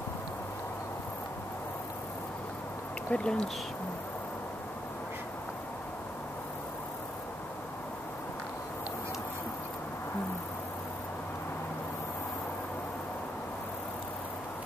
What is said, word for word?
Colhamos. Hum.